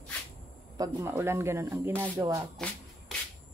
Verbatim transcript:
Pag maulan, ganun ang ginagawa ko.